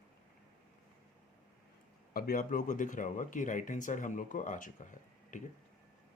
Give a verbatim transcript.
अभी आप लोगों को दिख रहा होगा कि राइट हैंड साइड हम लोग को आ चुका है, ठीक है।